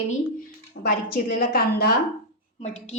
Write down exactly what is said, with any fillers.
मी बारीक चिरलेला कांदा, मटकी,